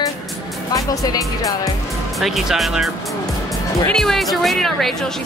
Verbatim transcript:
Michael, say thank you, Tyler. Thank you, Tyler. Anyways, you're waiting on Rachel. She's